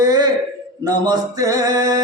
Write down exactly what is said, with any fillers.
नमस्ते।